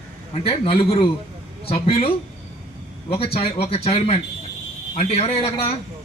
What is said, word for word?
అంటే నలుగురు సభ్యులు ఒక చై ఒక చైర్మన్. అంటే ఎవరయ్యారు అక్కడ?